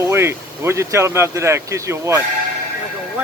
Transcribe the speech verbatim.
Wait, what'd you tell him after that? Kiss you or what?